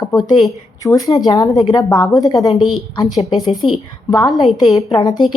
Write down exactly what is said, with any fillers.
కాకపోతే చూసిన జనాల దగ్గర బాగోదు కదండి అని చెప్పేసేసి వాళ్ళైతే ప్రణతికి